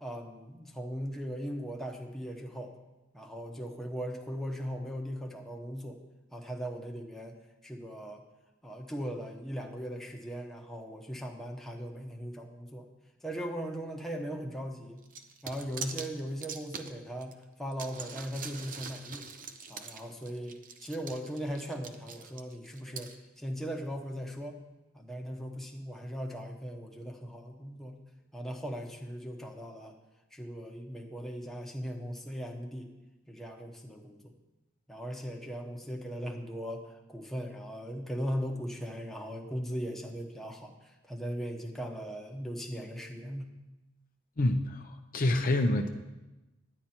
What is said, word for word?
嗯，从这个英国大学毕业之后，然后就回国，回国之后没有立刻找到工作，然后他在我那里面这个呃住了一两个月的时间，然后我去上班，他就每天去找工作。在这个过程中呢，他也没有很着急，然后有一些有一些公司给他发了 offer，但是他并不是很满意啊，然后所以其实我中间还劝过他，我说你是不是先接了这个 offer 再说啊？但是他说不行，我还是要找一份我觉得很好的工作。然后他后来其实就找到了这个美国的一家芯片公司 A M D 这家公司的工作，然后而且这家公司也给了他很多股份，然后给了他很多股权，然后工资也相对比较好。他在那边已经干了六七年的时间了。嗯，这是很有一个